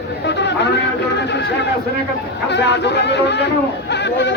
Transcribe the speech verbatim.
মাননীয় জননেত্রী শেখ হাসিনার কাছে আগ্রহ জানো